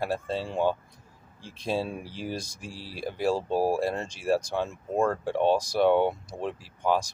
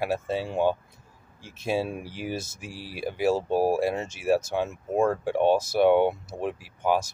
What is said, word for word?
kind of thing. Well, you can use the available energy that's on board, but also would it be possible